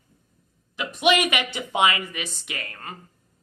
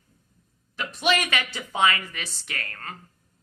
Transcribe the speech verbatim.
The play that defines this game